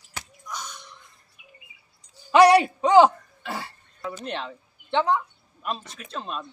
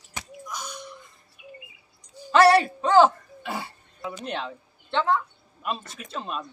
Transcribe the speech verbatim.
Hai, hai, oh. Kalau ni apa? Jawab. Am sekejap am.